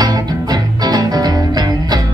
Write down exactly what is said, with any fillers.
(no speech)